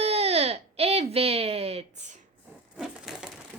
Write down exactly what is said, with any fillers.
Evet.